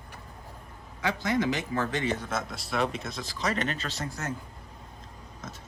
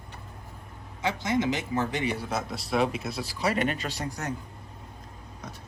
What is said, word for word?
I plan to make more videos about this though, because it's quite an interesting thing. But